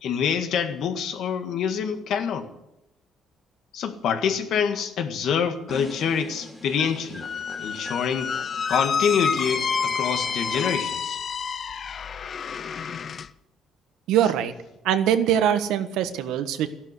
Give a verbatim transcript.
in ways that books or museum cannot. So participants observe culture experientially, ensuring continuity across their generations. You are right. And then there are some festivals which